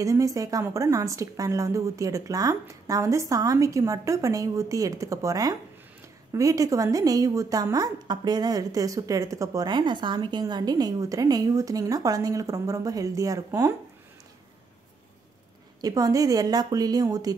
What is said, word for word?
எதுவுமே சேர்க்காம கூட நான்ஸ்டிக் பேனில் வந்து ஊற்றி எடுக்கலாம். நான் வந்து சாமிக்கு மட்டும் இப்போ நெய் ஊற்றி எடுத்துக்க போகிறேன். வீட்டுக்கு வந்து நெய் ஊற்றாமல் அப்படியே தான் எடுத்து சுட்டு எடுத்துக்க போகிறேன். நான் சாமிக்குங்காண்டி நெய் ஊற்றுறேன். நெய் ஊற்றுனீங்கன்னா குழந்தைங்களுக்கு ரொம்ப ரொம்ப ஹெல்த்தியாக இருக்கும். இப்போ வந்து இது எல்லா குழிலையும் ஊற்றி